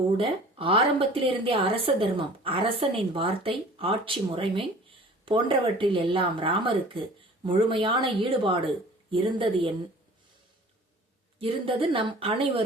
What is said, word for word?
கூட ஆரம்பத்திலிருந்தே அரச தர்மம், அரசனின் வார்த்தை, ஆட்சி முறைமை போன்றவற்றில் எல்லாம் ராமருக்கு முழுமையான ஈடுபாடு இருந்தது இருந்தது நம் அனைவரும்